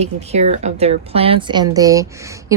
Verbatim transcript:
taking care of their plants, and they, you